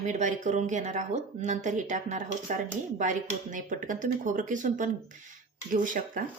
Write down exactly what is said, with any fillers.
मीठ बारीक करून घेणार आहोत, नंतर हे टाकणार आहोत कारण हे बारीक होत नाही पटकन. तुम्ही खोबरं किसून पण घेऊ शकता.